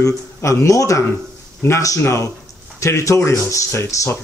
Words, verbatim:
a modern national territorial state.